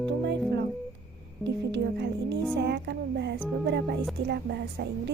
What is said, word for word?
to my vlog. Di video kali ini saya akan membahas beberapa istilah bahasa Inggris